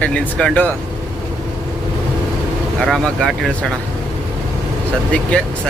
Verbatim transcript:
ನಿಲ್ಸ್ಕೊಂಡು ಆರಾಮಾಗಿ ಘಾಟ್ ಇಳಿಸೋಣ. ಸದ್ಯಕ್ಕೆ